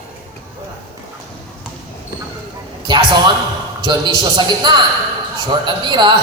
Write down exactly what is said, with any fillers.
Quezon, John Licio sa gitna. Short ang tira.